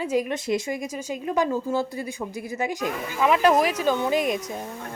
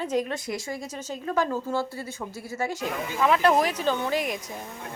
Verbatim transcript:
যেগুলো শেষ হয়ে গেছিলো সেগুলো, বা নতুনত্ব যদি সবজি কিছু থাকে সেগুলো। আমারটা হয়েছিল, মরে গেছে।